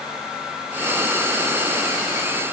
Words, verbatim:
(no speech)